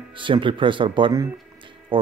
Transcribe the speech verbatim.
simply press that button, or